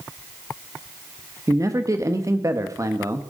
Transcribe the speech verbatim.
You never did anything better, Flambeau.